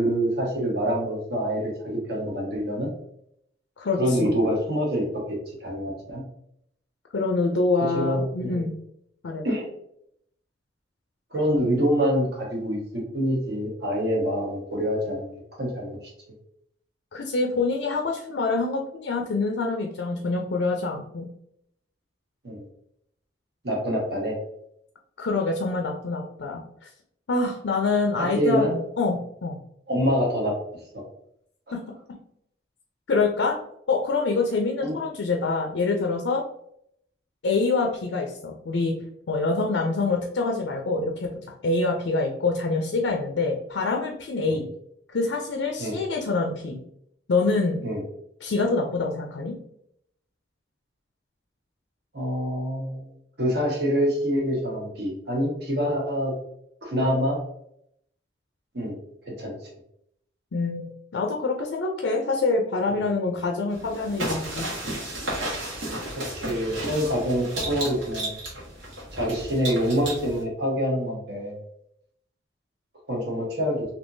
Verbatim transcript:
그 사실을 말함으로써 아이를 자기 편으로 만들려는 그런 의도가 숨어져 있었겠지, 당연하지만. 그런 의도와, 사실은, 음, 음. 말해봐. 그런 의도만 가지고 있을 뿐이지 아이의 마음을 고려하지 않은 게 큰 잘못이지. 그지, 본인이 하고 싶은 말을 한 것뿐이야. 듣는 사람 입장은 전혀 고려하지 않고. 음, 나쁜 아빠네. 그러게, 정말 나쁜 아빠야. 아, 나는 아이들, 사실은 어, 어. 엄마가 더 나빴어. 그럴까? 어, 그럼 이거 재밌는 응? 토론 주제다. 예를 들어서 A와 B가 있어. 우리 뭐 여성, 남성으로 특정하지 말고 이렇게 해보자. A와 B가 있고 자녀 C가 있는데 바람을 핀 A, 응. 그 사실을 C에게 전한 B. 너는 응. B가 더 나쁘다고 생각하니? 어, 그 사실을 C에게 전한 B. 아니, B가 그나마 음, 괜찮지. 음, 나도 그렇게 생각해. 사실 바람이라는 건 가정을 파괴하는 일이니까. 그렇지. 한 가정을 파괴하고 자신의 욕망 때문에 파괴하는 건데 그건 정말 최악이지.